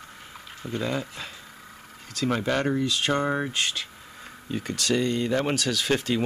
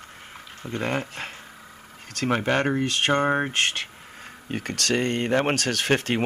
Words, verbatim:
Look at that. You can see my battery's charged. You could see that one says fifty-one.